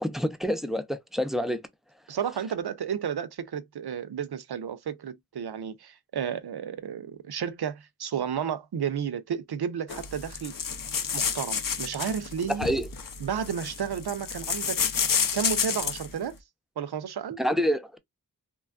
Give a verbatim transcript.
كنت متكاسل وقتها مش هكذب عليك. بصراحة أنت بدأت أنت بدأت فكرة بزنس حلو أو فكرة يعني آه، شركة صغننة جميلة ت- تجيب لك حتى دخل محترم. مش عارف ده ليه حقيقي. بعد ما اشتغل بقى ما كان عندك كم متابع؟ عشرة آلاف ولا خمستاشر ألف؟ كان عندي